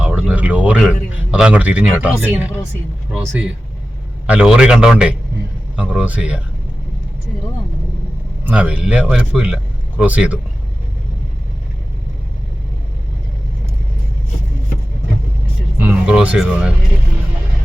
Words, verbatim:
അവിടുന്ന് ഒരു ലോറി അതങ്ങോട്ട് തിരിഞ്ഞു കേട്ടോ. ക്രോസ് ചെയ്യ ആ ലോറി കണ്ടോണ്ടേ ആ ക്രോസ് ചെയ്യാ. ആ വലിയ വലിപ്പമില്ല. ക്രോസ് ചെയ്തു. ക്രോസ് ചെയ്തു.